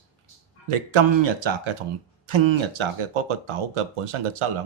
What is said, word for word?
你今日摘嘅同聽日摘嘅嗰個豆嘅本身嘅質量